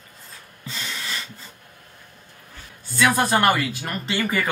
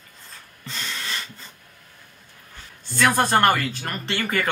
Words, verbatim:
Sensacional, gente. Não tenho o que reclamar.